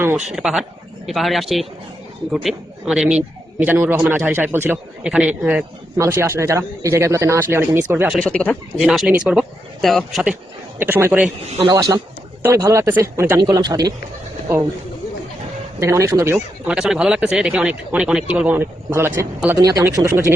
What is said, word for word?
মানুষ পাহাড়, এই পাহাড়ে আসছি ঘুরতে। আমাদের মিজানুর রহমান আজহারি সাহেব বলছিল এখানে মালয়েশিয়া আসলে যারা এই জায়গাগুলোতে না আসলে অনেক মিস করবে। আসলে সত্যি কথা যে না আসলে মিস করবো। তো সাথে একটা সময় করে আমরাও আসলাম, তো অনেক ভালো লাগতেছে, অনেক জার্নি করলাম সারাদিনে। ও দেখেন অনেক সুন্দর ভিউ, আমার কাছে অনেক ভালো লাগতেছে দেখে, অনেক অনেক অনেক কী বলবো, অনেক ভালো লাগছে। আল্লাহ দুনিয়াতে অনেক সুন্দর সুন্দর জিনিস